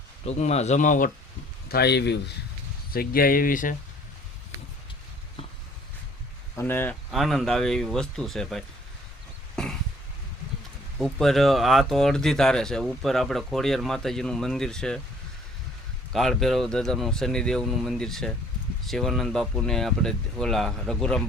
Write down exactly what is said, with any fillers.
ટૂંકમાં જમાવટ થાય એવી જગ્યા એવી છે અને આનંદ આવે એવી વસ્તુ છે ભાઈ. ઉપર આ તો અડધી તારે છે. ઉપર આપણે ખોડિયાર માતાજીનું મંદિર છે, કાળ ભૈરવ દાદાનું શનિદેવનું મંદિર છે, શિવાનંદ બાપુને આપણે ઓલા રઘુરામ